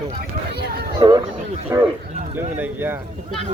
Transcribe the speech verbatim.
Đưa này ra.